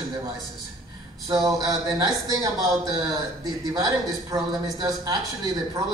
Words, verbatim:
devices. So uh, the nice thing about uh, the dividing this problem is that actually the problem